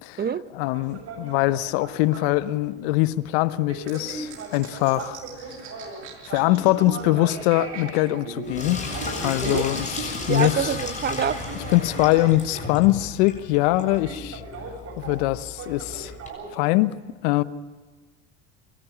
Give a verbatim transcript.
Mhm. ähm, weil es auf jeden Fall ein Riesenplan für mich ist, einfach verantwortungsbewusster mit Geld umzugehen. Also Wie ich alt bist du, wenn muss, ich fragen darf? ich bin zweiundzwanzig Jahre. Ich hoffe, das ist fein. Ähm,